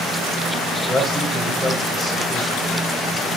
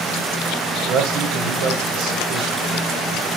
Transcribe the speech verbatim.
So that's the